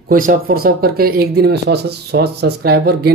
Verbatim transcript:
कोई सब फॉर सब करके एक दिन में सौ सौ सब्सक्राइबर गेन